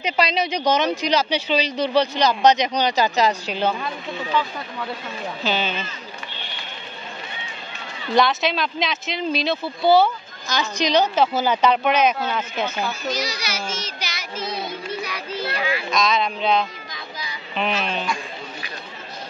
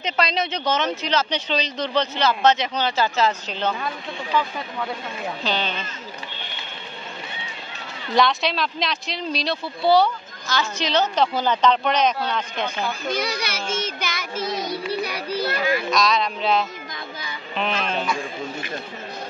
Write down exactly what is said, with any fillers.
দেখতে পাই না, ওই যে গরম ছিল, আপনার শরীর দুর্বল ছিল, আব্বা যখন চাচা আসছিল। হুম, লাস্ট টাইম আপনি আসছিলেন, মিনো ফুপ্পো আসছিল তখন, আর তারপরে এখন আজকে আসেন। আর আমরা হুম